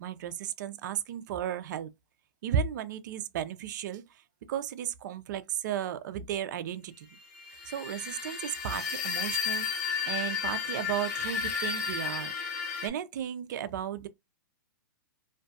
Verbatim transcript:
might resistance asking for help, even when it is beneficial because it is complex uh, with their identity. So, resistance is partly emotional and partly about who we think we are. When I think about the